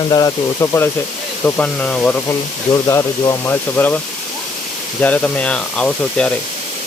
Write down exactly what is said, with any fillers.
દાડાથી ઓછો પડે છે તો પણ વોટરફોલ જોરદાર જોવા મળે છે, બરાબર. જ્યારે તમે આવો છો ત્યારે